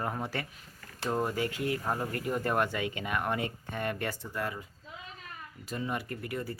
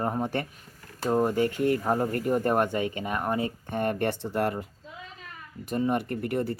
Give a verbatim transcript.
রহমতে। তো দেখি ভালো ভিডিও দেওয়া যায় কিনা, অনেক ব্যস্ততার জন্য আর কি ভিডিও দিতে